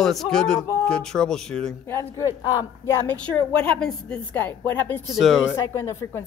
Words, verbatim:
That's good. To, good troubleshooting. Yeah, that's good. Um, yeah, make sure what happens to this guy. What happens to the so, duty cycle and the frequency.